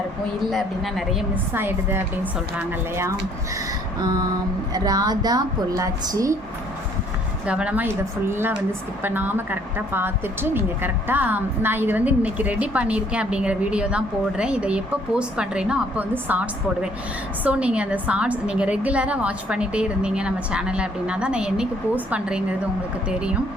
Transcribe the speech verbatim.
இருக்கும். இல்லை அப்படின்னா நிறைய மிஸ் ஆகிடுது அப்படின்னு சொல்கிறாங்க இல்லையா. ராதா பொள்ளாச்சி, கவனமாக இதை ஃபுல்லாக வந்து ஸ்கிப் பண்ணாமல் கரெக்டாக பார்த்துட்டு நீங்கள் கரெக்டாக, நான் இது வந்து இன்றைக்கி ரெடி பண்ணியிருக்கேன் அப்படிங்கிற வீடியோ தான் போடுறேன். இதை எப்போ போஸ்ட் பண்ணுறேனோ அப்போ வந்து ஷார்ட்ஸ் போடுவேன். ஸோ நீங்கள் அந்த ஷார்ட்ஸ் நீங்கள் ரெகுலராக வாட்ச் பண்ணிகிட்டே இருந்தீங்க நம்ம சேனலில் அப்படின்னா தான் நான் என்றைக்கு போஸ்ட் பண்ணுறேங்கிறது உங்களுக்கு தெரியும்.